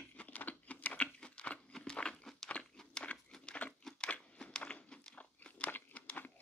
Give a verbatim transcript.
(no speech)